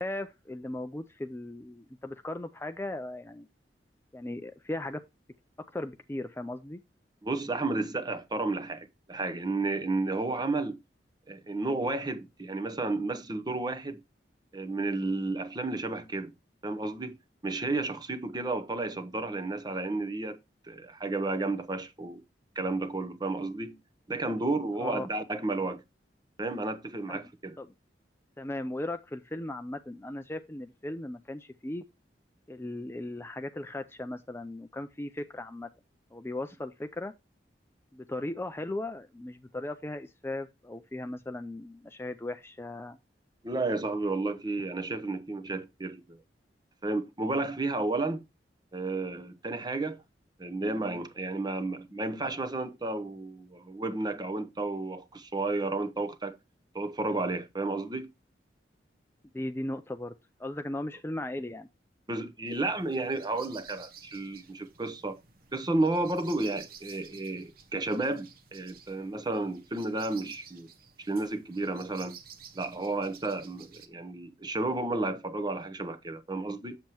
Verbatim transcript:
اللي موجود في ال... انت بتقارنه بحاجه يعني، يعني فيها حاجات بك... اكتر بكتير، فاهم قصدي؟ بص، احمد السقا احترم لحاجه لحاجه ان ان هو عمل آه، نوع واحد، يعني مثلا مثل دور واحد آه، من الافلام اللي شبه كده. فاهم قصدي؟ مش هي شخصيته كده وطالع يصدرها للناس على ان ديت آه، حاجه بقى جامده فشخ والكلام ده كله. فاهم قصدي؟ ده كان دور وهو اه. أداه على اكمل وجه. فاهم؟ انا اتفق معاك في كده. طب تمام، وايه رايك في الفيلم عامه؟ انا شايف ان الفيلم ما كانش فيه ال... الحاجات الخادشه مثلا، وكان فيه فكره عامه. هو بيوصل فكره بطريقه حلوه، مش بطريقه فيها اسفاف او فيها مثلا مشاهد وحشه. لا يا صاحبي، والله في، انا شايف ان في مشاهد كتير فاهم مبالغ فيها اولا. آه، تاني حاجه ان هي ما يعني ما, ما ما ينفعش مثلا انت و- وابنك او انت واخوك الصغير او انت واختك تقعدوا تتفرجوا عليها. فاهم قصدي؟ دي دي نقطه برضه، قصدك ان هو مش فيلم عائلي يعني؟ بس لا، يعني هقول لك انا مش ال- مش القصه. القصه ان هو برضو يعني آه، آه، كشباب. آه، مثلا الفيلم ده مش مش للناس الكبيره مثلا. لا، هو انت يعني الشباب هم اللي هيتفرجوا على حاجه شبه كده. فاهم قصدي؟